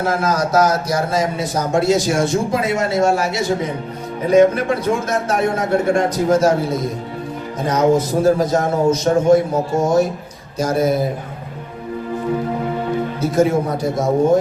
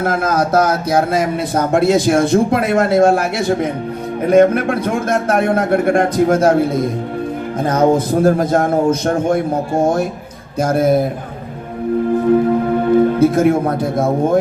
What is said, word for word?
નાના હતા ત્યારના એમને સાંભળીએ છીએ, હજુ પણ એવા ને એવા લાગે છે બેન, એટલે એમને પણ જોરદાર તાળીઓના ગડગડાટથી વધાવી લઈએ. અને આવો સુંદર મજાનો અવસર હોય, મોકો હોય ત્યારે દીકરીઓ માટે ગાવું હોય.